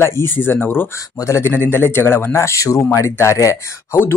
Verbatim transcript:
ಈ ಸೀಸನ್ ಅವರು ಮೊದಲ ದಿನದಿಂದಲೇ ಜಗಳವನ್ನ ಶುರು ಮಾಡಿದ್ದಾರೆ. ಹೌದು,